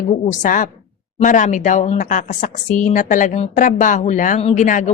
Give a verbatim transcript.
nag-uusap. Marami daw ang nakakasaksi na talagang trabaho lang ang ginagawa